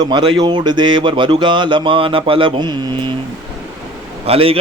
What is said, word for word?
மறையோடு தேவர் வருகாலமான பலவும் அலைகள்